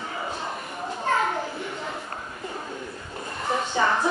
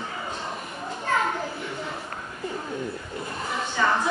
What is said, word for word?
想